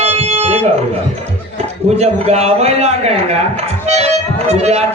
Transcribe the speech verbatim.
वो जब गावे लगेगा